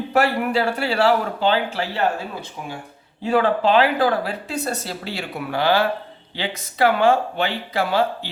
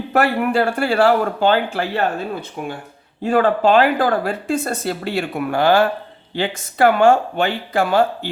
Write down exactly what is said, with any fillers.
இப்போ இந்த இடத்துல ஏதாவது ஒரு பாயிண்ட் லை ஆகுதுன்னு வச்சுக்கோங்க. இதோட பாயிண்டோட வெர்டிசஸ் எப்படி இருக்கும்னா எக்ஸ் கமா ஒய் கமா